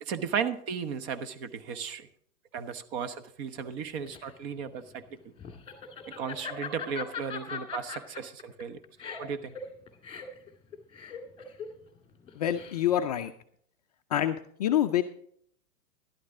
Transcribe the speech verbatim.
It's a defining theme in cybersecurity history. It underscores that the field's evolution is not linear but cyclical, a constant interplay of learning from the past successes and failures. What do you think? Well, you are right. And you know, when